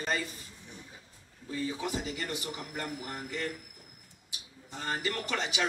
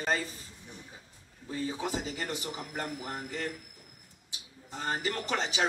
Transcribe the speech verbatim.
life we concert again so kam blam wange ndi mukola